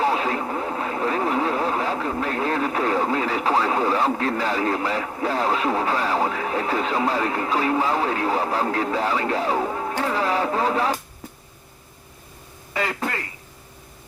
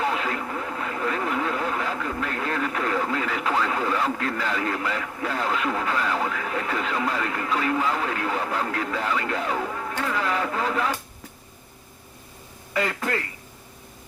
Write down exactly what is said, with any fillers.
But it was real ugly. I couldn't make heads or tails. Me and this twenty footer, I'm getting out of here, man. Y'all have a super fine one. Until somebody can clean my radio up, I'm getting down and go. Hey, P.